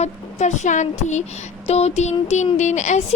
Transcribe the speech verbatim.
शांति तो तीन तीन दिन ऐसे